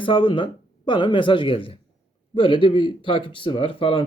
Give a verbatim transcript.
hesabından bana mesaj geldi. Böyle de bir takipçisi var falan.